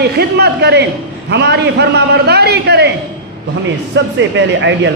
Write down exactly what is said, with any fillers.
खिदमत करें, हमारी फरमाबरदारी करें, तो हमें सबसे पहले आइडियल